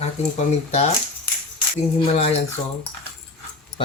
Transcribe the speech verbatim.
ating paminta, ating Himalayan salt,